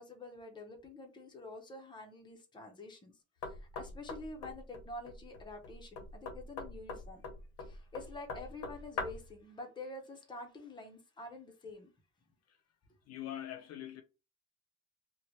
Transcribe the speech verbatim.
possible where developing countries would also handle these transitions, especially when the technology adaptation, I think, isn't in uniform. It's like everyone is racing, but there is the starting lines aren't the same. You are absolutely